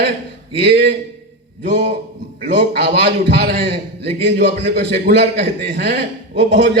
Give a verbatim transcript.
कि जो लोग आवाज उठा रहे हैं लेकिन जो अपने को सेकुलर कहते हैं वो बहुत